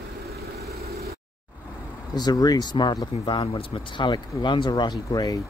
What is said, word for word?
This is a really smart looking van with its metallic Lanzarote grey